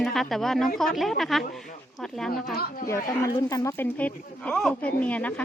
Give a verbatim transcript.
นะคะแต่ว่าน้องคลอดแล้วนะคะคลอดแล้วนะคะเดี๋ยวต้องมาลุ้นกันว่าเป็นเพศเพศผู้เพศเมียนะคะ